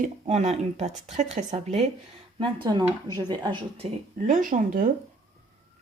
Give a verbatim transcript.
On a une pâte très très sablée. Maintenant, je vais ajouter le jaune d'œuf